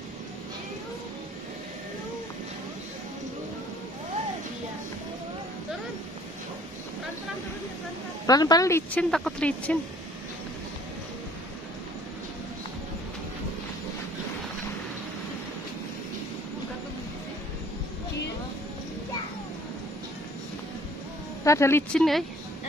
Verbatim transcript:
Pelan-pelan licin, takut licin. Ada licin, eh.